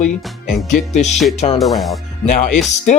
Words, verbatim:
and get this shit turned around. Now, it's still